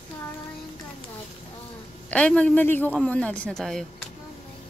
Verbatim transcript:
Ay, magmaligo ka muna. Alis na tayo.